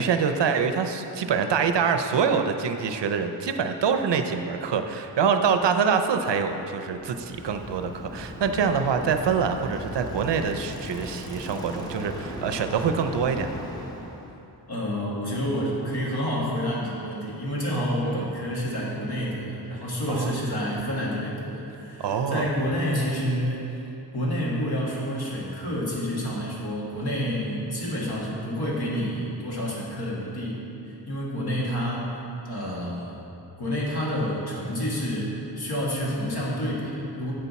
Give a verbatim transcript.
现就在于他基本上大一、大二所有的经济学的人，基本上都是那几门课，然后到了大三、大四才有就是自己更多的课。那这样的话，在芬兰或者是在国内的学习生活中，就是呃选择会更多一点。呃，我觉得我可以很好的回答你这个问题，因为正好我本科是在国内读的，然后硕士是在芬兰这边读的。哦。在国内其实，国内如果要说选课机制上来说，国内基本上是不会给你多少选课的余地，因为国内它呃，国内它的成绩是需要去横向对比的。